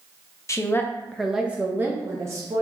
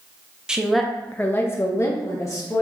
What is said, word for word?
She let her legs go limp like a spoiled